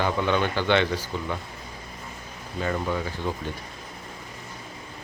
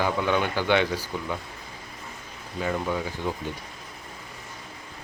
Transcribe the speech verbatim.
दहा पंधरा मिनटात जायचं स्कूलला. मॅडम बघा कसे झोपलेत.